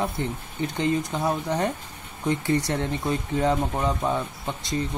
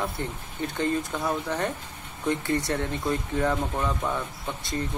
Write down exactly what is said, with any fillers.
Thing. It का use कहाँ होता है, कोई क्रीचर यानी कोई कीड़ा मकोड़ा पक्षी